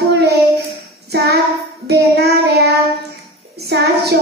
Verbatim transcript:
फुले साथ देणाऱ्या सात